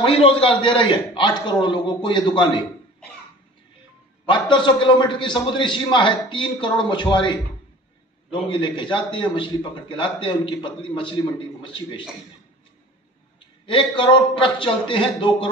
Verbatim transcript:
वही रोजगार दे रही है आठ करोड़ लोगों को ये दुकानें। बहत्तर सौ किलोमीटर की समुद्री सीमा है, तीन करोड़ मछुआरे डोंगी लेके जाते हैं, मछली पकड़ के लाते हैं, उनकी पतली मछली मंडी को मच्छी बेचते हैं। एक करोड़ ट्रक चलते हैं, दो करोड़